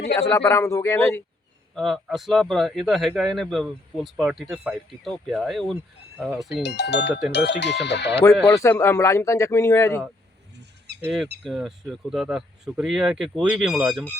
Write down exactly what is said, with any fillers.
ਜੀ ਅਸਲਾ ਬਰਾਮਦ ਹੋ ਗਿਆ ਨਾ ਜੀ? ਅਸਲਾ ਇਹਦਾ ਹੈਗਾ, ਇਹਨੇ ਪੁਲਿਸ ਪਾਰਟੀ ਤੇ ਫਾਇਰ ਕੀਤਾ, ਉਹ ਪਿਆ ਹੈ। ਉਹ ਅਸੀਂ ਸਬੰਧਤ ਇਨਵੈਸਟੀਗੇਸ਼ਨ ਦਾ ਪਾਰਟ। ਕੋਈ ਪੁਲਿਸ ਮੁਲਾਜ਼ਮ ਤਾਂ ਜ਼ਖਮੀ ਨਹੀਂ ਹੋਇਆ ਜੀ? ਇਹ ਖੁਦਾ ਦਾ ਸ਼ੁਕਰੀਆ ਹੈ ਕਿ ਕੋਈ ਵੀ ਮੁਲਾਜ਼ਮ